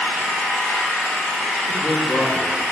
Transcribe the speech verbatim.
Good God.